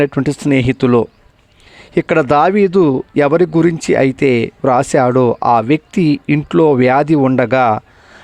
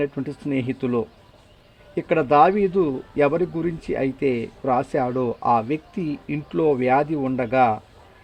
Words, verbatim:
అనేటువంటి స్నేహితులు. ఇక్కడ దావీదు ఎవరి గురించి అయితే వ్రాశాడో ఆ వ్యక్తి ఇంట్లో వ్యాధి ఉండగా